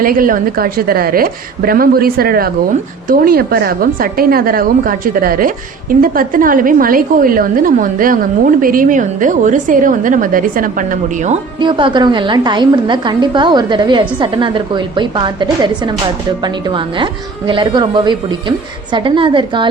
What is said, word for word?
நிலைகள்ல வந்து காட்சி தராரு. பிரம்மபுரீஸ்வரராகவும் தோணியப்பராகவும் சட்டைநாதராகவும் காட்சி தராரு. இந்த பத்து நாளுமே மலை கோவில்ல வந்து நம்ம வந்து அவங்க மூணு பேரையுமே வந்து ஒரு சேர வந்து நம்ம தரிசனம் பண்ண முடியும். வீடியோ பாக்குறவங்க எல்லாம் டைம் இருந்தா கண்டிப்பா ஒரு தடவையாச்சு சட்டநாதர் கோவில் போய் பார்த்துட்டு தரிசனம் பார்த்துட்டு பண்ணிட்டு வாங்க. உங்க எல்லாருக்கும் ரொம்பவே பிடிக்கும். சட்டநாதர் கால